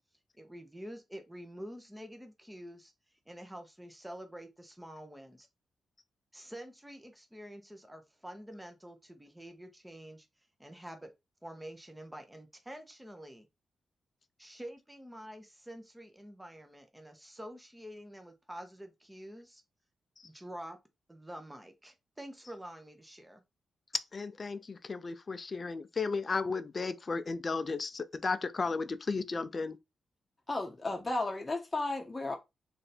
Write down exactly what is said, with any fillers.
It reviews, it removes negative cues, and it helps me celebrate the small wins. Sensory experiences are fundamental to behavior change and habit formation, and by intentionally shaping my sensory environment and associating them with positive cues, drop the mic. Thanks for allowing me to share. And thank you, Kimberly, for sharing. Family, I would beg for indulgence. Doctor Carla, would you please jump in? Oh, uh, Valerie, that's fine. We're